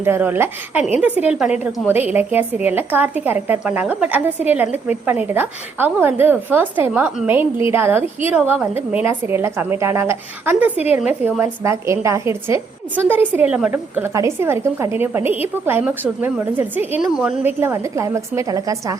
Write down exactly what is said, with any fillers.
இந்த ரோல்ல. அண்ட் இந்த சீரியல் பண்ணிட்டு இருக்கும் போதே இலக்கியா சீரியல்ல கார்த்திக் கேரக்டர் பண்ணாங்க. பட் அந்த சீரியல்ல இருந்து குவிட் பண்ணிட்டு தான் அவங்க வந்து ஃபர்ஸ்ட் டைமா மெயின் லீடா அதாவது ஹீரோவா வந்து மெயினா சீரியல்ல கமிட் ஆனாங்க. அந்த சீரியலுமே ஃபியூ மந்த்ஸ் பேக் எண்ட் ஆகிடுச்சு. சுந்தரி சீரியல்ல மட்டும் கடைசி வரைக்கும் கண்டினியூ பண்ணி இப்போ கிளைமேக்ஸ் ஷூட்மே முடிஞ்சிருச்சு. இன்னும் ஒன் வீக்ல வந்து கிளைமேக்ஸ்மே டெலிகாஸ்ட் ஆக